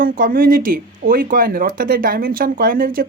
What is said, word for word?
এবং কমিউনিটি ওই কয়েনের অর্থাৎ এই ডাইমেনশন কয়েনের যে